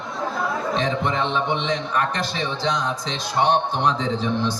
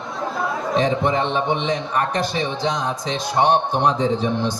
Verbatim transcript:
এরপরে আল্লাহ বললেন আকাশেও যা আছে সব তোমাদের জন্য